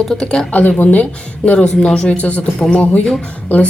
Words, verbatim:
таке, але вони не розмножуються за допомогою листка.